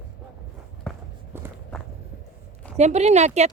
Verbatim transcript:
Siyempre, nakyat